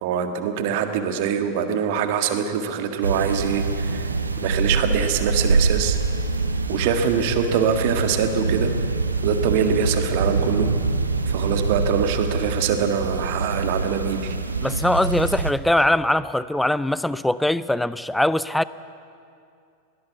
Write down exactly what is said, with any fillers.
هو انت ممكن اي حد يبقى زيه، وبعدين هو حاجه حصلت له فخلته اللي هو عايز ايه، ما يخليش حد يحس نفس الاحساس، وشاف ان الشرطه بقى فيها فساد وكده، وده الطبيعي اللي بيحصل في العالم كله. فخلاص بقى طالما الشرطه فيها فساد انا هحقق العداله بايدي. بس فاهم قصدي، مثلا احنا بنتكلم عن عالم عالم خارقين وعالم مثلا مش واقعي، فانا مش عاوز حاجه